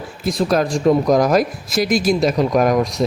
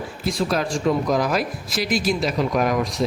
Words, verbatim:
কিছু কার্যক্রম করা হয় সেটি কিন্তু এখন করা হচ্ছে।